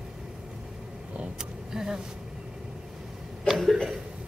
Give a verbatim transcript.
어.